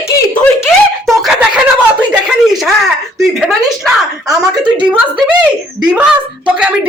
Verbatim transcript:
কি তুই কি তোকে দেখে নেবো, তুই দেখে নিস। হ্যাঁ তুই ভেবে নিস না আমাকে তুই ডিভোর্স দিবি, ডিভোর্স তোকে আমি